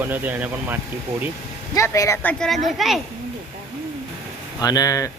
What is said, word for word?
અને તો એને પણ માટકી ફોડી જો પેલા કચરા દેખાય અને